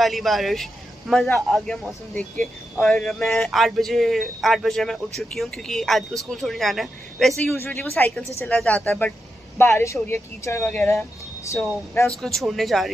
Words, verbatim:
वाली बारिश, मज़ा आ गया मौसम देख के। और मैं आठ बजे आठ बजे मैं उठ चुकी हूँ क्योंकि आज को स्कूल छोड़ने जाना है। वैसे यूजुअली वो साइकिल से चला जाता है बट बारिश हो रही है, कीचड़ वगैरह है, सो मैं उसको छोड़ने जा रही हूँ।